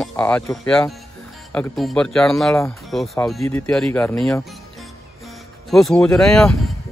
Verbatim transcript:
आ चुकिया, अक्तूबर चढ़न वाला। तो सब्जी की तैयारी करनी आ। तो सोच रहे हैं